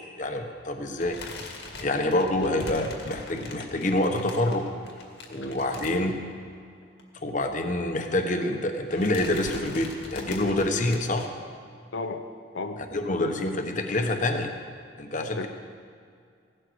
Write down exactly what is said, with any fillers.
يعني طب ازاي؟ يعني برضه هيبقى محتاج محتاجين وقت تفرغ، وبعدين وبعدين محتاج انت انت مين اللي هيدرس له في البيت؟ هتجيب له مدرسين صح؟ طبعا طبعا. هتجيب له مدرسين، فدي تكلفة تانية. انت عشان